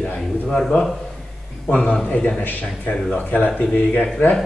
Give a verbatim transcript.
Királyi udvarba, onnan egyenesen kerül a keleti végekre.